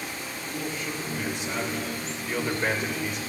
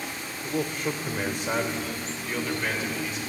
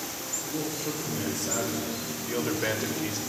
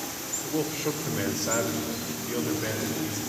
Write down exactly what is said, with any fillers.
Wolf shook the man silently. The other bandit eased